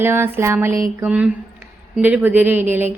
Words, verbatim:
Hello അസ്സലാമു അലൈക്കും. എൻ്റെ ഒരു പുതിയൊരു വീഡിയോയിലേക്ക്